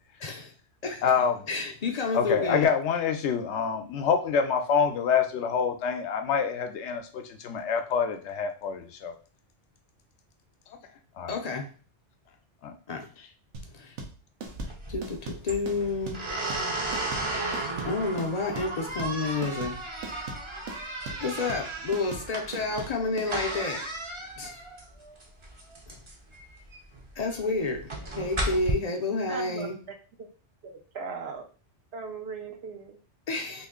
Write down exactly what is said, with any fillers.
Um, you coming okay, I got one issue. Um, I'm hoping that my phone can last through the whole thing. I might have to end up switching to my AirPod at the half part of the show. Okay. All right. Okay. All right. All right. Do, do, do, do. I don't know why Empress coming in as a... What's up? Little stepchild coming in like that. That's weird. Hey, T. Hey, boo, hey. Child. I'm really